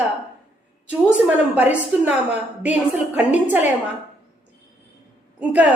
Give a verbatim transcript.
చూసి మనం భరిస్తున్నామా? దీన్ని అసలు ఖండించలేమా? ఇంకా